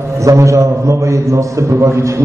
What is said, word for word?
Zamierza w nowej jednostce prowadzić